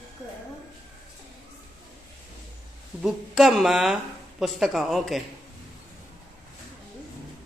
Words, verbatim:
Book అమ్మా, పుస్తకం. Okay.